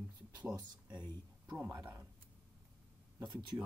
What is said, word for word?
plus a bromide ion. Nothing too